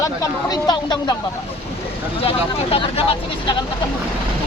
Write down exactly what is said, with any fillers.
Lakukan perintah undang-undang Bapak. Jadi kita berdebat sini sedangkan ketemu.